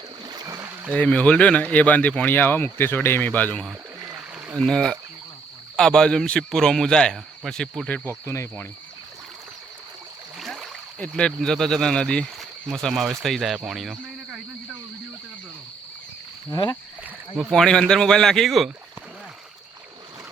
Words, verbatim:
એ મેહુલ રહ્યો ને એ બાંધી પોણી આવે મુક્તેશ્વર ડેમ એ બાજુમાં અને આ બાજુ શિવપુર હોમું જાય પણ શિવપુર ઠેઠ પોકતું નહીં પાણી એટલે જતા જતા નદીમાં સમાવેશ થઈ જાય પાણીનો. હા પાણી અંદર મોબાઈલ નાખી ગયું.